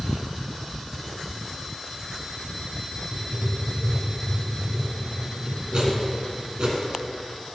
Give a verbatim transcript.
(no speech)